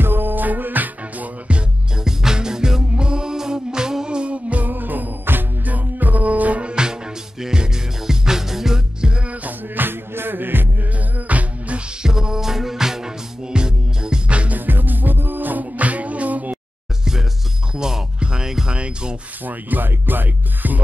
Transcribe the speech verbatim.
know it. What? When you move, move, move, you know it. Dance. When you're dancing, yeah, you show it. Move. When you move, I'ma make you move. That's a clump. I ain't, I ain't gon' front you like, like the flow.